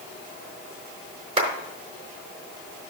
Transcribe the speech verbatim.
(no speech)